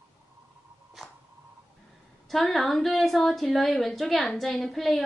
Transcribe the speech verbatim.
전 라운드에서 딜러의 왼쪽에 앉아있는 플레이어